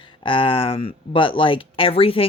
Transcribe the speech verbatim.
Um, but like everything